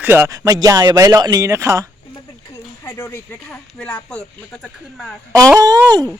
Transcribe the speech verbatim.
เขือมายายไว้เลาะนี้นะคะมันเป็นเครื่องไฮดรอลิกนะคะเวลาเปิดมันก็จะขึ้นมาค่ะโอ้